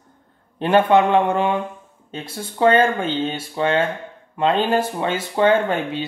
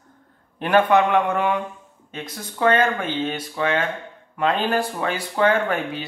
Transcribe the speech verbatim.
என்ன ஃபார்முலா வரும்? x square by a square minus y square by b